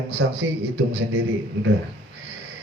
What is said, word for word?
sanksi hitung sendiri udah.